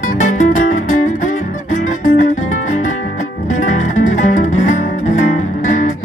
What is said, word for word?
(no speech)